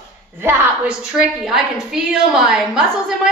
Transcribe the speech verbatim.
That was tricky. I can feel my muscles in my